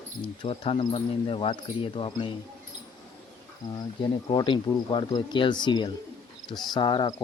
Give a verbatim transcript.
ચોથા નંબરની અંદર વાત કરીએ તો આપણે જેને પ્રોટીન પૂરું પાડતું હોય કેલ્સીવેલ, તો સારા